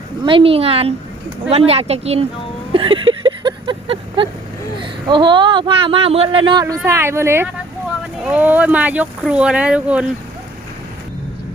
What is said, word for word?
ไม่มีงานวันอยากจะกินโอ้โหผ้ามาเมืดแล้วเนาะลูกชายวันนี้โอ้ยมายกครัวนะทุกคน